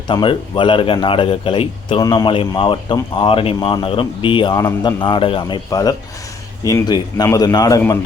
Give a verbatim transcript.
தமிழ் வளர்க நாடகக்கலை திருவண்ணாமலை மாவட்டம் ஆரணி மாநகரம் டி ஆனந்தன் நாடக அமைப்பாளர். இன்று நமது நாடகமன்ற